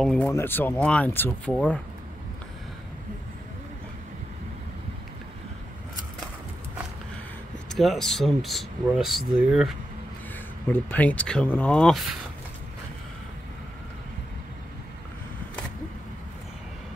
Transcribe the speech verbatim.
Only one that's online so far. It's got some rust there where the paint's coming off.